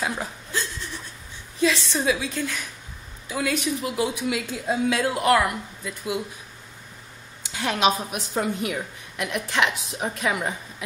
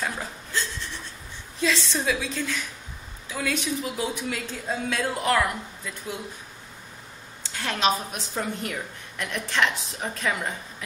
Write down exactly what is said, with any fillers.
camera. Yes, so that we can, donations will go to make a metal arm that will hang off of us from here and attach our camera.